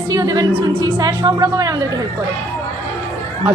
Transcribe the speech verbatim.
শ্রীও দেবেন শুনছি, স্যার সব রকমের আমাদেরকে হেল্প করে।